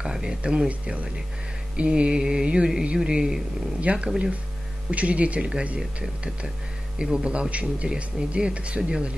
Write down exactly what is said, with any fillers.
Каве. Это мы сделали. И Юрий, Юрий Яковлев, учредитель газеты, вот это его была очень интересная идея, это все делали